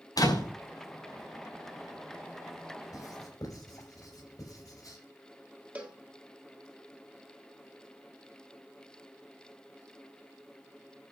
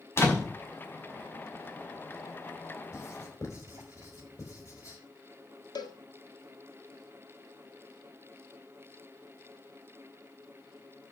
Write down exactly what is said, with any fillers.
(no speech)